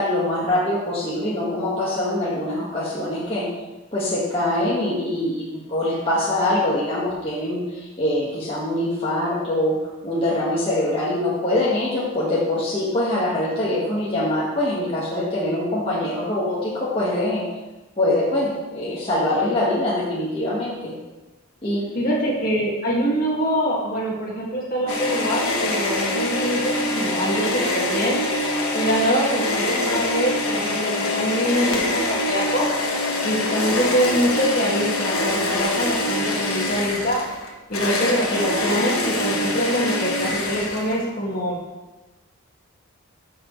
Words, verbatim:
lo más rápido posible, no como ha pasado en algunas ocasiones que pues se caen y, y- o les pasa algo, digamos, tienen eh, quizás un infarto, un derrame cerebral y no pueden ellos por de por sí pues agarrar el teléfono y llamar, pues en el caso de tener un compañero robótico puede, puede pues eh, salvarles la vida definitivamente. Y Fíjate que hay un nuevo, bueno, por ejemplo, está el Apple Watch, pero hay un libro antes de ayer que hablaba precisamente de cómo viene el ritmo cardíaco y también se puede mucho que ahorita, cuando trabajan bastante ahorita, y creo que las relaciones que por ejemplo con los teléfonos como